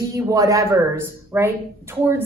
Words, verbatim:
D whatevers, right? Towards